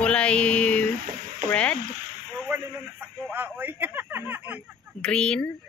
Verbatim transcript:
Kulay red, green,